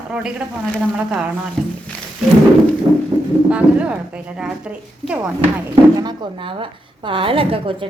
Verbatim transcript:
റോഡിൽ കൂടെ പോകുന്നവർ നമ്മളെ കാണും. അല്ലെങ്കിൽ പകല് കുഴപ്പമില്ല, രാത്രി എൻ്റെ ഒന്നായി കണക്കൊന്നാവ പാലൊക്കെ കൊച്ചിട്ട്